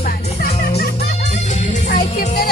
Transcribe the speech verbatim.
ถ่ายคลิปได้